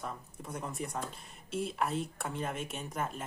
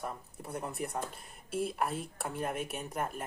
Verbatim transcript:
tipo de confiesan. Y ahí Camila ve que entra la